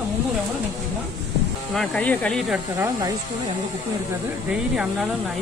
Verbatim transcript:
முந்நூறு எவ்வளோ நிற்கிறீங்களா? நான் கையை கழுவிட்டு எடுத்ததால இந்த ஐஸ் கூட எந்த குப்பையும் இருக்காது. டெய்லி அந்தாலும்